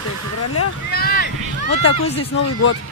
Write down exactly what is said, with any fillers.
февраля. Вот такой здесь Новый год.